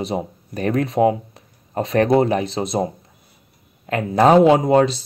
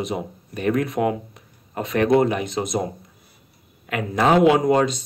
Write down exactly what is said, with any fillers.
The heavy form a phagolysosome. And now onwards